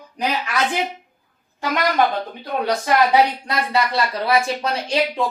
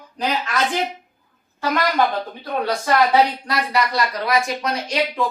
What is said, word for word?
ને આજે તમામ બાબતો મિત્રો લસા આધારિતના જ દાખલા કરવા છે, પણ એક